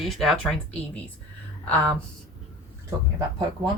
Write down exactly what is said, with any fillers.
They are trying to ease these. Um, talking about Pokemon,